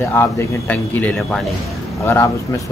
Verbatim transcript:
आप देखें टंकी ले लें पानी, अगर आप उसमें